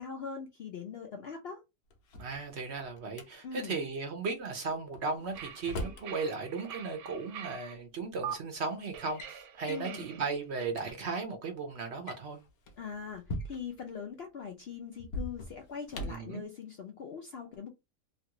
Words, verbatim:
cao hơn khi đến nơi ấm áp đó. À, thì ra là vậy. Thế Ừm. thì hông biết là sau mùa đông đó thì chim nó có quay lại đúng cái nơi cũ mà chúng từng sinh sống hay không? Hay nó Ừm. chỉ bay về đại khái một cái vùng nào đó mà thôi? À, thì phần lớn các loài chim di cư sẽ quay trở Ừm lại hứm. nơi sinh sống cũ sau cái